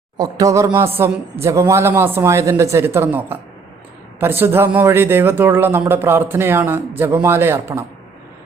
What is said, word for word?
October മാസം ജപമാല മാസമായതിൻ്റെ ചരിത്രം നോക്കാം. പരിശുദ്ധ അമ്മ വഴി ദൈവത്തോടുള്ള നമ്മുടെ പ്രാർത്ഥനയാണ് ജപമാല അർപ്പണം.